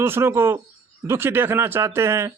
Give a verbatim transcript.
दूसरों को दुखी देखना चाहते हैं।